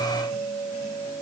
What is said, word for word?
(no speech)